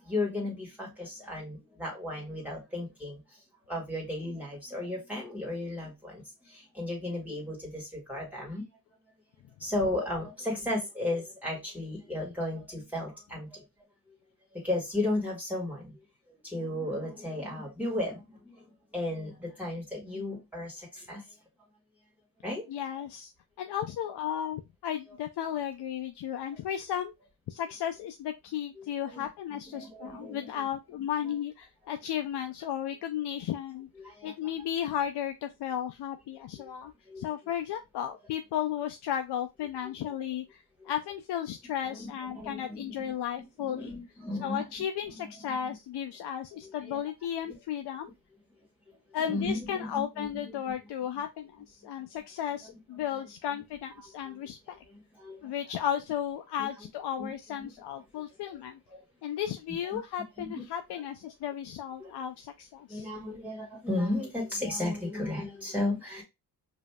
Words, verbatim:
you're gonna be focused on that one without thinking of your daily lives or your family or your loved ones, and you're gonna be able to disregard them. So um, success is actually, you know, going to felt empty because you don't have someone to, let's say, uh, be with in the times that you are successful, right? Yes. And also, um, I definitely agree with you. And for some, success is the key to happiness as well. Without money, achievements, or recognition, it may be harder to feel happy as well. So, for example, people who struggle financially often feel stressed and cannot enjoy life fully. So, achieving success gives us stability and freedom, and this can Mhm. open the door to happiness, and success builds confidence and respect, which also adds to our sense of fulfillment. In this view, happen- happiness is the result of success. Mhm, that's exactly correct. So